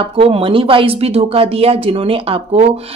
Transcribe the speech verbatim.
आपको money wise भी धोखा दिया, जिन्होंने आपको